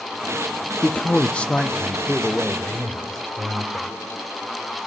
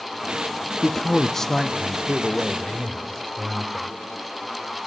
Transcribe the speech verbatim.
He colored slightly and pulled away the hand, laughing.